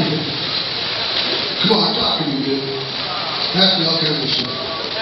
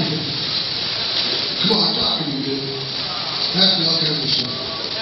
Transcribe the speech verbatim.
Come on, I'm talking to you, dude. That's the El Campbell Show.